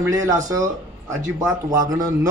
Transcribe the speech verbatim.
मिळेल असं अजिबात वागणं न